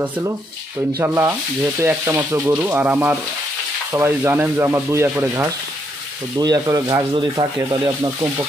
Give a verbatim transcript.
ছিল। তো ইনশাল্লাহ যেহেতু একটা মাত্র গরু আর আমার সবাই জানেন যে আমার দুই একরে ঘাস, তো দুই একরে ঘাস যদি থাকে তাহলে আপনার কমপক্ষে